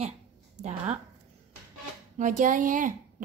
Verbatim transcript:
Đó, ngồi chơi nha.